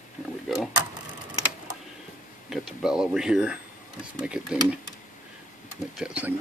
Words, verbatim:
There we go. Got the bell over here. Let's make it ding. Make that thing